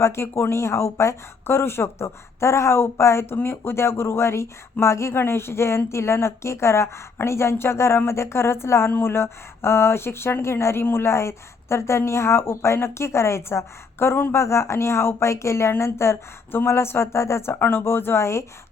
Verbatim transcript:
बाकी कोणी हा उपाय करू शकतो. तर हा उपाय तुम्ही उद्या गुरुवारी माघी गणेश जयंतीला नक्की करा. आणि ज्यांच्या घरामध्ये खरंच लहान मुलं शिक्षण घेणारी मुलं आहेत तर त्यांनी हा उपाय नक्की करायचा. करून बघा आणि हा उपाय केल्यानंतर तुम्हाला स्वतः त्याचा अनुभव जो आहे